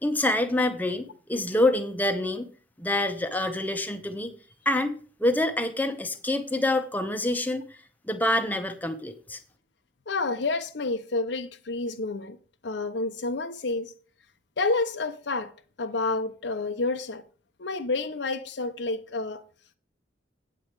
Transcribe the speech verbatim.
inside my brain is loading their name, their uh, relation to me, and whether I can escape without conversation. The bar never completes. Ah, here's my favorite freeze moment uh, when someone says, "Tell us a fact about uh, yourself." My brain wipes out like, uh,